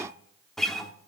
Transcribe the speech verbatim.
(no speech)